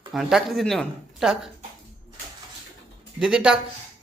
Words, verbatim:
हां टाक दीदी नेऊन टाक दीदी टाक.